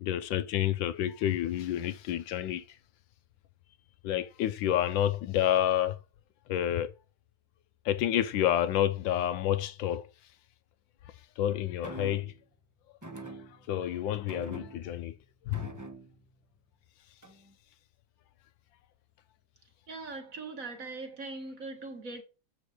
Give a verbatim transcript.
There's certain perspective you, you need to join it. Like if you are not the uh, I think if you are not that much tall tall in your height, so you won't be able to join it. Yeah, true that. I think uh, to get